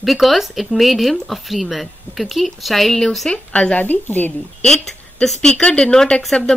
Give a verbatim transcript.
Because it made him a free man, क्योंकि child ने उसे आजादी दे दी. Eight, the speaker did not accept the